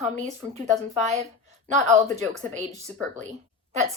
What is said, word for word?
comedies from two thousand five, not all of the jokes have aged superbly. That